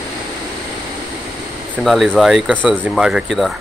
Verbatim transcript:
Finalizar aí com essas imagens aqui da